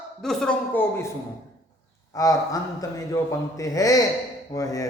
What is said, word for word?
दूसरों को भी सुनो। और अंत में जो पंक्ति है वह है